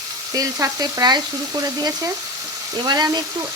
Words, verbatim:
তেল ছাড়তে প্রায় শুরু করে দিয়েছে। এবারে আমি একটু